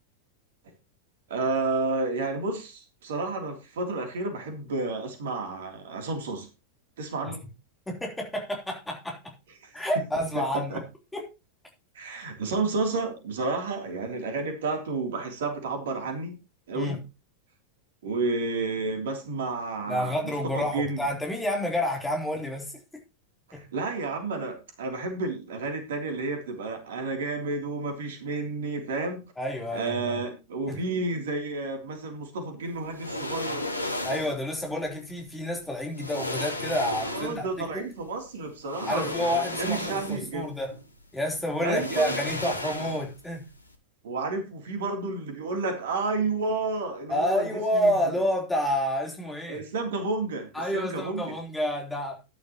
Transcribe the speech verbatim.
آه يعني بص، بصراحة أنا في الفترة الأخيرة بحب أسمع عصام صوصة. تسمع عنه؟ اسمع عنه. عصام صوصة بصراحة يعني الأغاني بتاعته بحسها بتعبر عني أوي. مم. لا وبسمع غدر مصطفى وجراح وبتاع، انت الجن. مين يا عم جرحك يا عم قول لي بس. لا يا عم، أنا أنا بحب الأغاني التانية اللي هي بتبقى أنا جامد ومفيش مني، فاهم؟ ايوه ايوه ايوه. آه وفي زي آه، مثلا مصطفى الجن وهاني الصغير. ايوه ده لسه بقول لك إيه، في في ناس طالعين جدا جداد كده على اه الترند على ده التيك طالعين توك. في مصر عارف بصراحة اللي هو واحد اسمه بيتهيألي احمد شعبي الصرصور بي- ده، يا اسطى بقول لك ايه ايوه. اغانيه تحفه موت. وعارف، وفي برضه اللي بيقول لك ايوه اللي هو ايوه اللي جسمي. هو بتاع اسمه ايه. اسلام كابونجا، ايوه اسلام اسلام كابونجا. كابونجا ده.